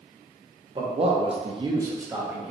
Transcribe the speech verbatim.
But what was the use of stopping